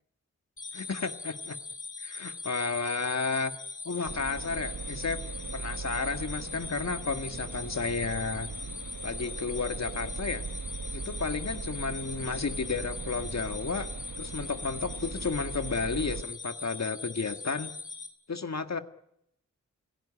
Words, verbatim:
Walah, oh Makassar ya? Eh, saya penasaran sih Mas kan karena kalau misalkan saya lagi keluar Jakarta ya, itu palingan cuman masih di daerah Pulau Jawa, terus mentok-mentok itu tuh cuman ke Bali ya sempat ada kegiatan, terus Sumatera.